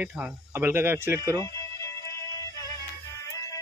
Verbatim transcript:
हाँ अब हल्का का एक्सीलेट करो।